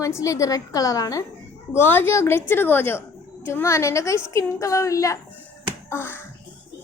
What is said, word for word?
മനസ്സിൽ ഇത് റെഡ് കളറാണ്. Gojo ഗ്ലിച്ചർ Gojo. ചുമ്മാ എൻ്റെ കൈ സ്കിൻ കളറില്ല.